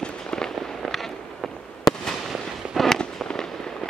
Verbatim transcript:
(no speech)